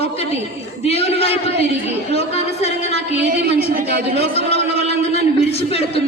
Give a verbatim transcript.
ఒకటి దేవుని వైపు తిరిగి లోకానుసారంగా నాకు ఏది మంచిది కాదు, లోకంలో ఉన్న వాళ్ళందరూ నన్ను విడిచిపెడుతున్నారు.